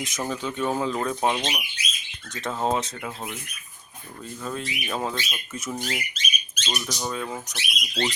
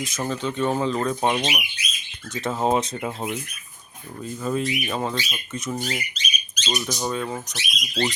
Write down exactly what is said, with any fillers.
এর সঙ্গে তো কেউ আমরা লড়ে পারবো না, যেটা হওয়ার সেটা হবেই। তো এইভাবেই আমাদের সব কিছু নিয়ে চলতে হবে এবং সব কিছু